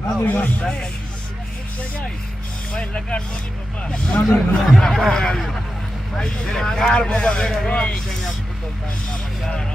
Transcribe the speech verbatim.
लगाड़